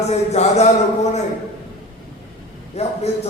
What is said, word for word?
से ज्यादा लोगों ने अपने